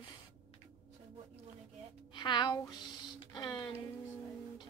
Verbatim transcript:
So what you want to get? House and